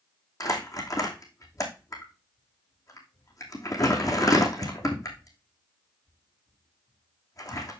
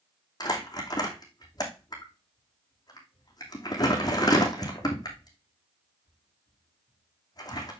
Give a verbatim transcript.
(no speech)